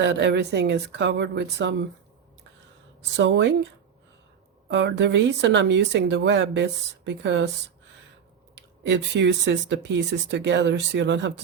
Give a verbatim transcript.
that everything is covered with some sewing. Or the reason I'm using the web is because it fuses the pieces together, so you don't have to